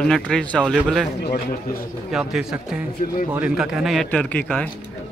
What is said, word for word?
नट race available है, ये आप देख सकते हैं। और इनका कहना है ये टर्की का है।